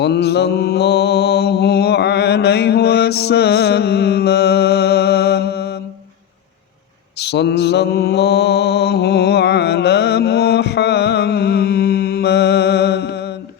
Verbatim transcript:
sallallahu alaihi wasallam sallallahu ala Muhammad